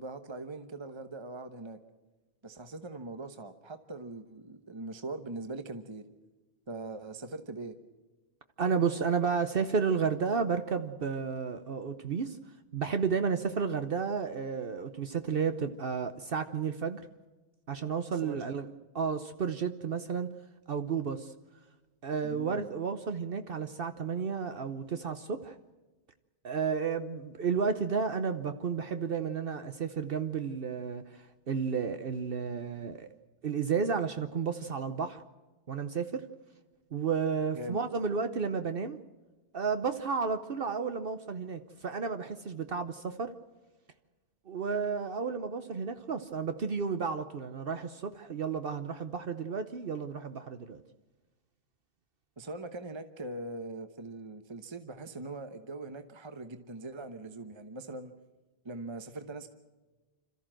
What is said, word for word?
بقى اطلع يومين كده الغردقه واقعد هناك. بس حسيت ان الموضوع صعب، حتى ال- المشوار بالنسبه لي كان تقيل. فسافرت بايه؟ انا بص، انا بسافر الغردقه بركب آه، آه، اتوبيس. بحب دايما اسافر الغردقه آه، اتوبيسات اللي هي بتبقى الساعه اتنين الفجر عشان اوصل السوبر جيت. ال- اه سوبر جيت مثلا، او جو باص. آه، وار- مم. واوصل هناك على الساعه تمانية او تسعة الصبح. آه، الوقت ده انا بكون بحب دايما ان انا اسافر جنب ال ال ال الازاز علشان اكون باصص على البحر وانا مسافر. وفي جامد. معظم الوقت لما بنام أه بصحى على طول اول لما اوصل هناك، فانا ما بحسش بتعب السفر. واول لما بوصل هناك خلاص انا ببتدي يومي بقى على طول. انا رايح الصبح، يلا بقى هنروح البحر دلوقتي، يلا نروح البحر دلوقتي. بس هو المكان هناك آه، في ال- في الصيف بحس ان هو الجو هناك حر جدا زياده عن اللزوم. يعني مثلا لما سافرت انا